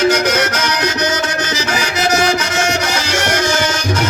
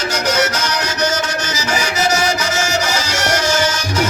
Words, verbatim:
(no speech)